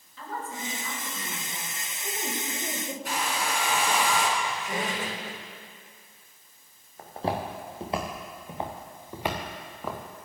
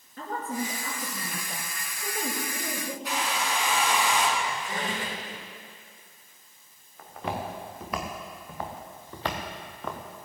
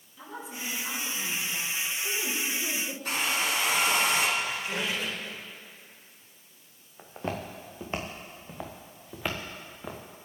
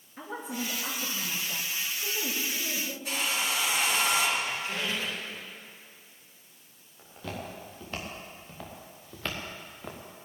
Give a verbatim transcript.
I want someone to occupy my stuff. Please, please, give it back.